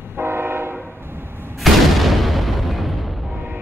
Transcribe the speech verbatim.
(no speech)